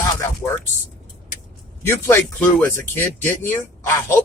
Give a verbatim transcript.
how that works. You played Clue as a kid, didn't you? I hope